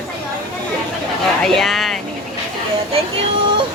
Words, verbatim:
Oh, ayan. Thank you.